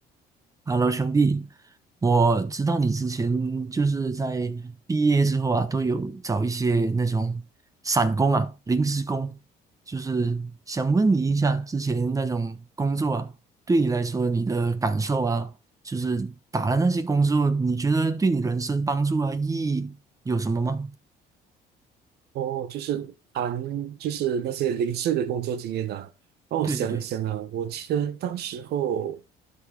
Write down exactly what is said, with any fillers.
Hello，兄弟，我知道你之前就是在毕业之后啊，都有找一些那种散工啊、临时工，就是想问你一下，之前那种工作啊，对你来说你的感受啊，就是打了那些工作，你觉得对你人生帮助啊、意义有什么吗？哦，就是谈就是那些零碎的工作经验呐、让我对对对，想一想啊，我记得当时候。